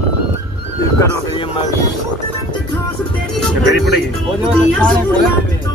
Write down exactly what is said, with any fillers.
करना चाहिए।